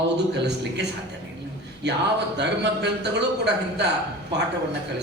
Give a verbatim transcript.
ಯಾವುದು ಕಲಿಸಲಿಕ್ಕೆ ಸಾಧ್ಯನೇ ಇಲ್ಲ. ಯಾವ ಧರ್ಮ ಗ್ರಂಥಗಳು ಕೂಡ ಇಂಥ ಪಾಠವನ್ನು ಕಲಿಸ